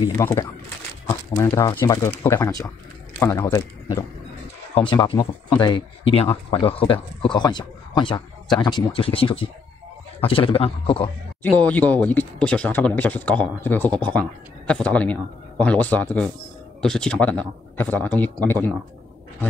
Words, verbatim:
眼光后盖啊。好，我们给它先把这个后盖换上去啊，换了然后再那种。好，我们先把屏幕放在一边啊，把这个后盖后壳换一下，换一下再安上屏幕，就是一个新手机啊。接下来准备安后壳。经过一个我一个多小时啊，差不多两个小时搞好了，这个后壳不好换啊，太复杂了里面啊，包含螺丝啊，这个都是气场八等的啊，太复杂了，终于完美搞定了啊。哎，